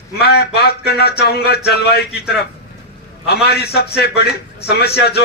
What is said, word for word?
मैं बात करना चाहूंगा जलवायु की तरफ। हमारी सबसे बड़ी समस्या जो